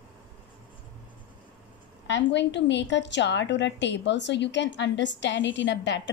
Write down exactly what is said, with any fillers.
I'm going to make a chart or a table so you can understand it in a better